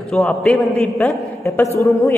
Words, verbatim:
so அப்படியே வந்து இப்போ எப்போ சுருங்கும்